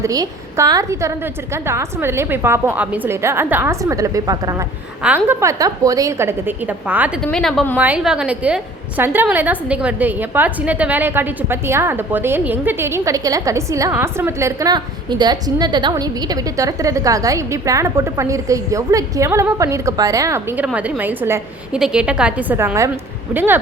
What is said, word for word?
மாதிரி கார்த்தி திறந்து வச்சுருக்க அந்த ஆசிரமத்திலே போய் பார்ப்போம் அப்படின்னு சொல்லிட்டு அந்த ஆசிரமத்தில் போய் பார்க்குறாங்க. அங்கே பார்த்தா புதையல் கிடக்குது. இதை பார்த்ததுமே நம்ம மயில்வாகனுக்கு சந்திரமலை தான் சந்தேகம் வருது. எப்பா சின்னத்தை வேலையை காட்டிச்சு பார்த்தியா, அந்த புதையல் எங்கே தேடியும் கிடைக்கல, கடைசியில் ஆசிரமத்தில் இருக்குன்னா இந்த சின்னத்தை தான் உனி வீட்டை விட்டு துரத்துறதுக்காக இப்படி பிளானை போட்டு பண்ணியிருக்கு, எவ்வளோ கேவலமாக பண்ணியிருக்க பாரு அப்படிங்கிற மாதிரி மயில் சொல்ல, இதை கேட்ட கார்த்தி சொல்கிறாங்க, விடுங்க